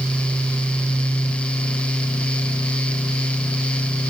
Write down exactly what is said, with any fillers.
(no speech)